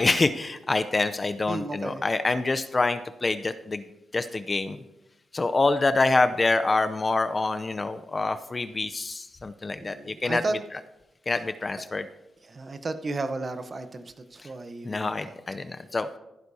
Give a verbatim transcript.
items. I don't, Mm, you know, okay. I, I'm just trying to play just the just the game. So all that I have there are more on, you know, uh, freebies, something like that. You I cannot be thought tra- cannot be transferred. yeah, I thought you have a lot of items. That's why No, you. I, I did not. So